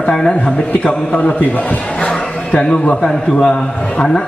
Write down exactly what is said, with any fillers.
Pertanyaan hampir tiga puluh tahun lebih Pak, dan membuahkan dua anak